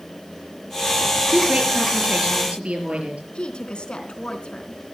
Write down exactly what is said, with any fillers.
Two great confrontations to be avoided. He took a step towards her.